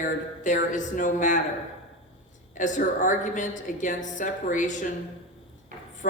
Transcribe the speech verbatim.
there is no matter, as her argument against separation from